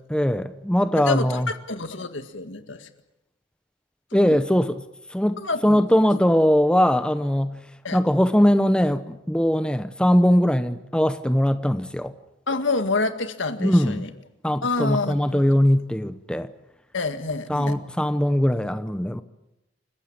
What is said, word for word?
ええ、まあ、たあの、でもトマトもそうですよね、確か。ええ、そうそう、その、トマトそのトマもそうです。トは、あの、なんか細めのね、棒をね、さんぼんぐらいに合わせてもらったんですよ。あ、もうもらってきたんで、一緒に。うん。あ、トマ、トああ、マト用にって言って、ええ、ええ、さん、ええ。さんぼんぐらいあるんで、